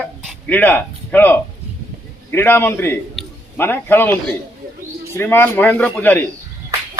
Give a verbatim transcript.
क्रीड़ा खेल क्रीड़ा मंत्री माने खेल मंत्री श्रीमान महेंद्र पुजारी